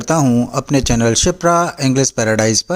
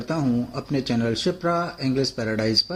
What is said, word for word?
करता हूँ अपने चैनल शिप्रा इंग्लिश पैराडाइज पर।